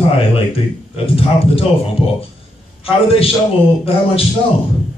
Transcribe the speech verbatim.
Like the, at the top of the telephone pole. How do they shovel that much snow?